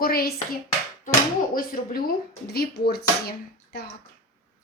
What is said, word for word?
корейські. Тому ось роблю дві порції. Так.